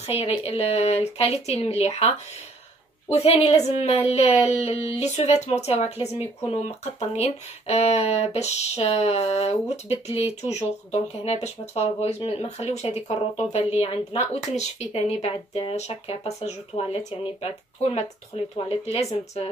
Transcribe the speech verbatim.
خيري الكاليتي المليحه. وثاني لازم لي سوفيتمون تاعك لازم يكونوا مقطنين آه باش آه وتبدلي توجور. دونك هنا باش ما تفافويز ما نخليوش هذيك الرطوبه اللي عندنا، وتنشفي ثاني بعد شاك باساج تواليت، يعني بعد كل ما تدخلي تواليت لازم